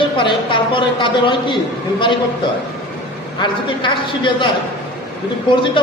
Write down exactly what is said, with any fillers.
পারে তারপরে তাদের হয় কি ইনকোয়ারি করতে হয়। আর যদি কাজ শিখে যায়, যদি ফোর জিটা